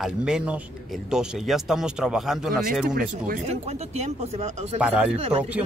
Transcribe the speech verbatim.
al menos el doce. Ya estamos trabajando en hacer un estudio. ¿En cuánto tiempo se va? O sea, para el próximo